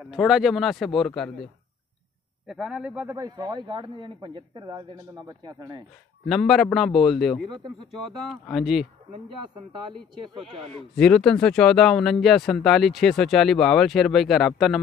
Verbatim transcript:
थोड़ा जिहा मुनासिब और कर दो। ते फाइनली बात भाई सौ ही गाड़ ने यानी पचहत्तर हजार देने तो ना बच्चियां सने। नंबर अपना बोल दो। जीरो तीन सौ चौदह हाँ जी उनंजा संताली छः सौ चालीस जीरो तीन सौ चौदह उनंजा संताली छः सौ चालीस बहावल शेर भाई का रब्ता नंबर।